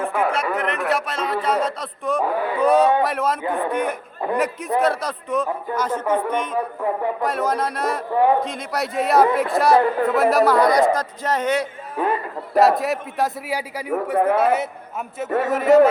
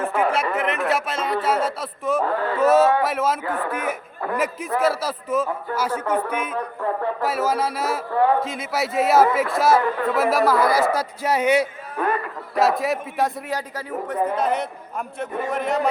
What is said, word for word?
Current ज्या पैलवानाच्या अंगात असतो तो पैलवान कुस्ती नक्कीच करत असतो। अशी कुस्ती पैलवानानं केली पाहिजे ही अपेक्षा संबंध महाराष्ट्राची आहे। त्याचे पिताश्री या ठिकाणी उपस्थित आहेत। आमचे गुरुवर्य